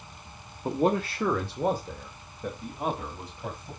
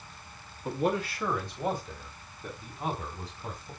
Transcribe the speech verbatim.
But what assurance was there that the other was